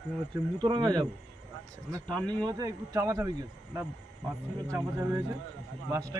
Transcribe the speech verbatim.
হচ্ছে মুতরাঙ্গা যাবো, আচ্ছা টার্নিং হতে একটু চাপাচাপি গেছে না, বাথরুমের চাপাচাপি হয়েছে, বাসটা